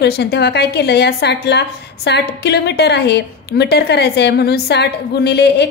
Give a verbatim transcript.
calculation, तेव्हा काय केलं, या साठला साठ किलोमीटर आहे मीटर करायचं आहे म्हणून साठ गुणिले एक